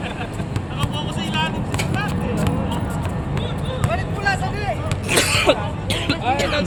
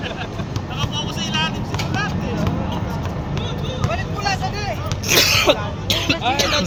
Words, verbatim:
Nakabuha ko sa ilalim sa lahat eh. Balik mula sa di!